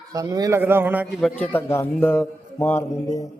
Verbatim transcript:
ਸਾਨੂੰ ਇਹ ਲੱਗਦਾ ਹੋਣਾ ਕਿ ਬੱਚੇ ਤਾਂ ਗੰਦ ਮਾਰ ਦਿੰਦੇ ਆ।